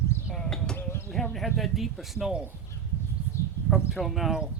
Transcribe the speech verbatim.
Uh, we haven't had that deep of snow up till now.